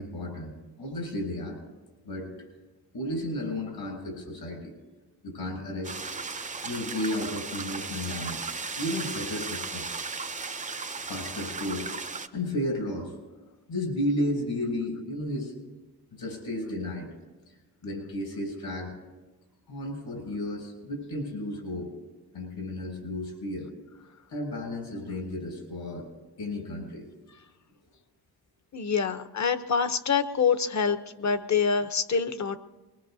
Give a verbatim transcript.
important. Obviously, they are. But policing alone can't fix society. You can't arrest easily out of emotional damage. You need better systems, faster courts, and fair laws. This delays really, you know, is justice denied. When cases drag on for years, victims lose hope and criminals lose fear. That balance is dangerous for any country. Yeah, and fast track courts helps, but they are still not